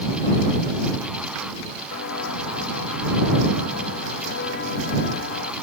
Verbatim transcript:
(no speech)